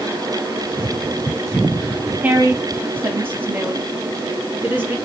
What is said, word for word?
"Harry," said Missus Maylie, "it is the